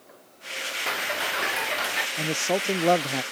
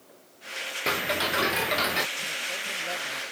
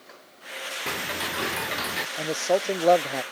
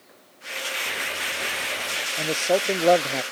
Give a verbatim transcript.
And the Sultan loved him.